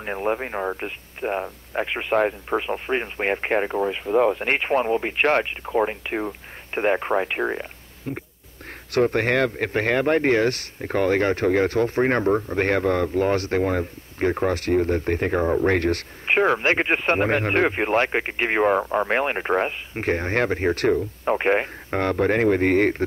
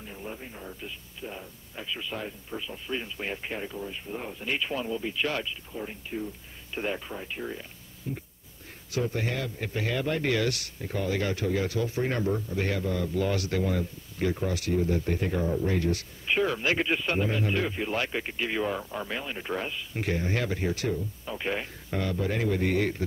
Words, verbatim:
in a living or just uh, exercising personal freedoms, we have categories for those. And each one will be judged according to, to that criteria. Okay. So if they have if they have ideas, they call they got a toll, got a toll-free number, or they have uh, laws that they want to get across to you that they think are outrageous. Sure, they could just send them in too if you'd like. I could give you our, our mailing address. Okay, I have it here too. Okay. Uh, but anyway, the the